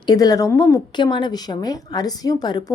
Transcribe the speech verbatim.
இதில் ரொம்ப முக்கியமான விஷயமே அரிசியும் பருப்பும்